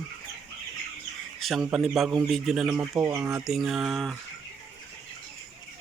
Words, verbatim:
Isang panibagong video na naman po ang ating uh,